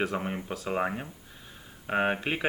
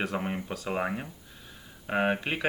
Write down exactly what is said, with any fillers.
за моїм посиланням. Клікаємо